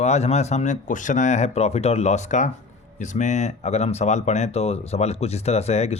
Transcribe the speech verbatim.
तो आज हमारे सामने क्वेश्चन आया है प्रॉफिट और लॉस का। इसमें अगर हम सवाल पढ़ें तो सवाल कुछ इस तरह से है कि